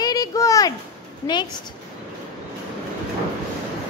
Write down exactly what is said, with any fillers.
Very good. Next.